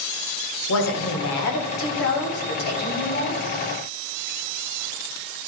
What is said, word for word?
Was it her mad at the two fellows for taking her then?